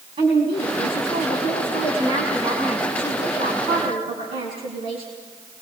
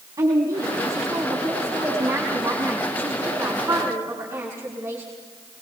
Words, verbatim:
And indeed, it is a terrible thing still to marry that man, choose to put down pottery over Anne's tribulation.